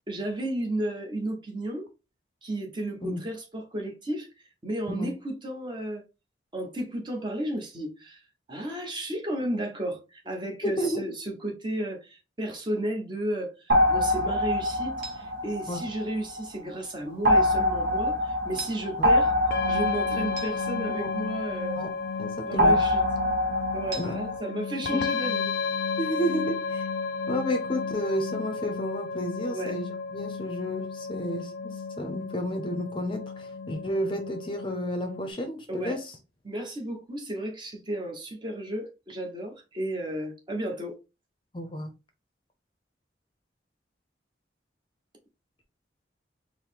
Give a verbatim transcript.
J'avais une, heu, une opinion qui était le Mmh. contraire sport collectif, mais en Mouais. écoutant, heu, en t'écoutant parler, je me suis dit: «Ah, je suis quand même d'accord avec, heu, ce ce côté, heu, personnel de, heu, bon, c'est ma réussite et Ouais. si je réussis, c'est grâce à moi et seulement moi, mais si je Ouais. perds, je n'entraîne personne avec moi, heu, Ouais, dans la exactement. chute». Ouais, Ouais. ça m'a fait changer d'avis. Ouais, bah, écoute, heu, ça m'a fait vraiment plaisir, c'est Ouais. j'aime bien ce jeu, c'est ç ça nous permet de nous connaître. Je vais te dire, heu, à la prochaine, je te Ouais, laisse. merci beaucoup, c'est vrai que c'était un super jeu, j'adore et heu, à bientôt. Au revoir.